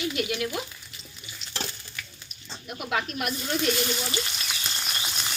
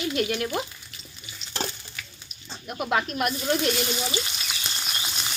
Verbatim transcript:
ভেজে নেব। দেখো বাকি মাছগুলো ভেজে নেব আমি।